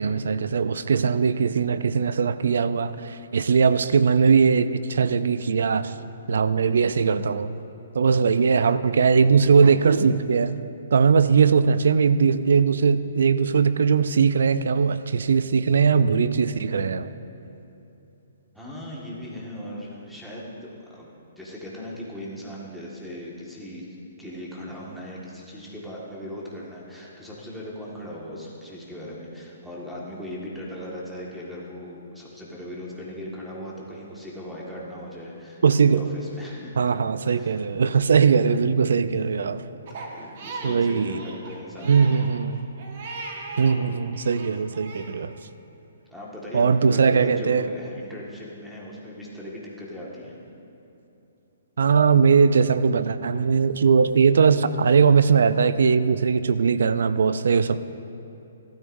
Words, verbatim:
हमेशा जैसे उसके संग भी किसी न किसी ने ऐसा किया हुआ, इसलिए अब उसके मन में भी एक इच्छा जगी कि यार लाओ मैं भी ऐसे ही करता हूँ। तो बस वही है, हम क्या है एक दूसरे को देखकर सीखते हैं। तो हमें बस ये सोचना चाहिए हम एक दूस- एक दूसरे एक दूसरे को देखकर जो हम सीख रहे हैं, क्या वो अच्छी चीज़ सीख रहे हैं या बुरी चीज़ सीख रहे हैं। हाँ ये भी है। और शायद अब जैसे कहते हैं ना कि कोई इंसान जैसे किसी के लिए खड़ा होना है या किसी चीज के बात में विरोध करना है, तो सबसे पहले कौन खड़ा होगा उस चीज के बारे में। और आदमी को ये भी डर लगा रहता है कि अगर वो सबसे पहले विरोध करने के लिए खड़ा हुआ तो कहीं उसी का बायकॉट ना हो जाए उसी को। ऑफिस में। हाँ हाँ सही कह रहे हो सही कह रहे हो, बिल्कुल सही कह रहे हो आप। इस वजह से भी डर वही। लगता है इंसान हम्म को। हम्म हम्म हम्म हम्म, हम्म, सही कह रहे हो सही कह रहे हो। आप बताइए, और आपके दूसरा क्या कहते जो हैं। इंटर्नशिप में है उसमें भी इस तरह की दिक्कतें आती हैं? हाँ मेरे जैसे आपको बताया मैंने, वो ये तो हर एक ऑफिस में रहता है कि एक दूसरे की चुगली करना बॉस से, ये सब